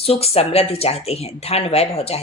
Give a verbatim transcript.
सुख समृद्धि चाहते हैं, धन वैभव चाहते हैं।